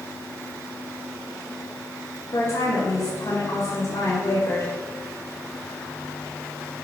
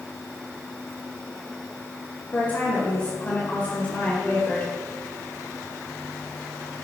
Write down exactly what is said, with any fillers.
For a time at least, Clement Austin's mind wavered.